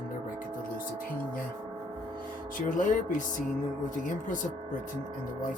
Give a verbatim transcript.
in the wreck of the Lusitania. She would later be seen with the Empress of Britain and the wife